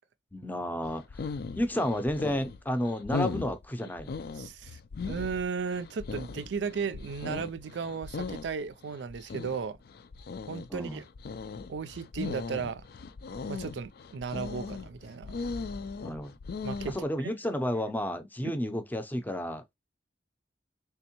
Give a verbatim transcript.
なあ、うん。ゆきさんは全然、あの、並ぶのうん。は苦じゃないの？うん。うーん、ちょっとできるだけ並ぶ時間を避けたい方なんですけど、本当にうん。美味しいって言うんだったら、まあ、ちょっと並ぼうかなみたいな。なるほど。あ、そうか、まあ結局、でもゆきさんの場合は、まあ、自由に動きやすいから、